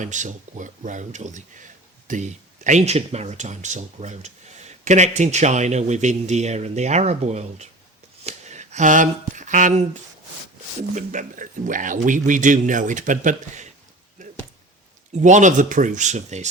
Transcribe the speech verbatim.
Silk Road, or the, the ancient maritime Silk Road, connecting China with India and the Arab world. Um, and, well, we, we do know it, but, but one of the proofs of this